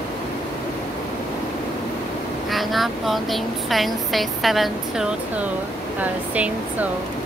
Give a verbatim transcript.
Anna boarding train six seven two to uh, Hsinchu.